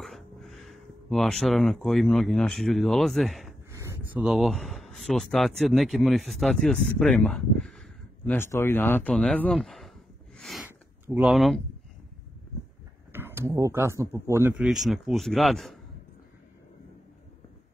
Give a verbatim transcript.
vašara na koji mnogi naši ljudi dolaze. Sad ovo su ostaci od neke manifestacije da se sprema nešto ovih dana, to ne znam. Uglavnom, ovo kasno popodne prilično je pust grad.